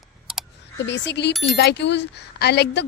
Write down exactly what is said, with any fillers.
So basically P Y Qs are like the